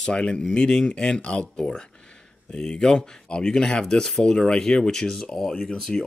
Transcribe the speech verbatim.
silent meeting and outdoor. There you go. Um, you're going to have this folder right here, which is all you can see